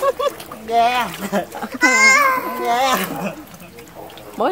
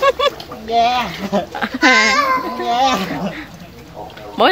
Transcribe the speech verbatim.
Yeah. Yeah.